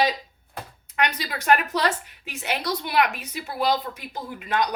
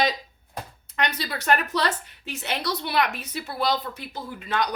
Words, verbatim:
But I'm super excited. Plus, these angles will not be super well for people who do not like